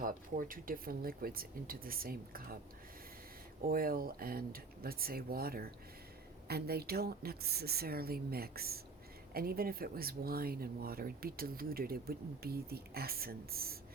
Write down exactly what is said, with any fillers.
cup. Pour two different liquids into the same cup, oil and, let's say, water, and they don't necessarily mix. And even if it was wine and water, it'd be diluted. It wouldn't be the essence.